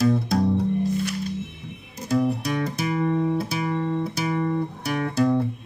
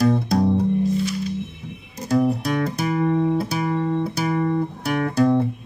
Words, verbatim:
(no speech)